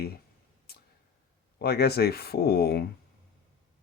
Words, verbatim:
well, I guess a fool